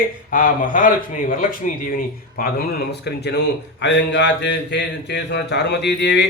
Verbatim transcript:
ఆ మహాలక్ష్మిని వరలక్ష్మీదేవిని పాదములు నమస్కరించెను. ఆ విధంగా చేసిన చారుమతీదేవి